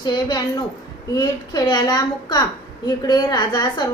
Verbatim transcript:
ब्याण्णव ईट खेड्याला मुक्काम. इकडे राजा सर्व